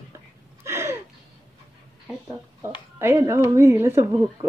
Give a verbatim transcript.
Ito. Oh. Ayan, oh, humihila sa buhok ko.